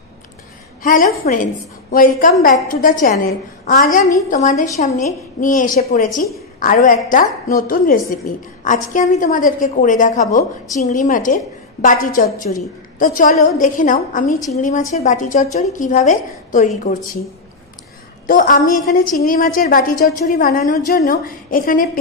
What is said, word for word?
Hello friends, welcome back to the channel. আজ আমি তোমাদের সামনে নিয়ে এসে পড়েছি আরও একটা নতুন রেসিপি। আজকে আমি তোমাদেরকে করে দেখাবো চিংড়ি মাছের বাটি চচ্চড়ি। তো চলো দেখে নাও আমি চিংড়ি মাছের বাটি চচ্চড়ি কিভাবে তৈরি করছি। তো আমি এখানে চিংড়ি মাছের বাটি চচ্চড়ি বানানোর জন্য এখানে